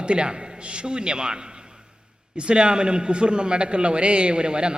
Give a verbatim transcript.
ത്തിലാണ്, ശൂന്യമാണ്. ഇസ്ലാമിനും കുഫറിനും ഇടയ്ക്കുള്ള ഒരേ ഒരു വര